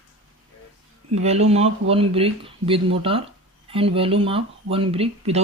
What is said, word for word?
volume of one brick with mortar and volume of one brick without